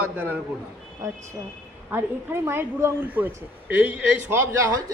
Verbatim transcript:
দানার পড়ছে। আচ্ছা, আর এখানে মায়ের বুড়ো আঙুল পড়েছে। এই এই সব যা হয়েছে